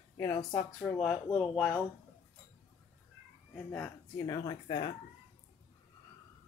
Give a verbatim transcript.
you know, sucks for a little while. And that's, you know, like that.